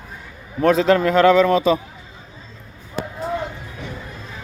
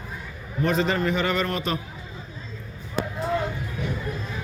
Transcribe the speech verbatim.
মসজিদের মেহরাবের মতো।